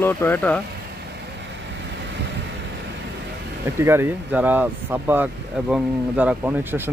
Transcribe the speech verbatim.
Toyota একটি গাড়ি যারা সাববাক এবং যারা কনেকশন